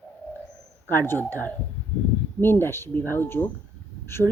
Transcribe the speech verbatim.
কার্যোদ্ধার। মীন রাশি বিবাহ যোগ,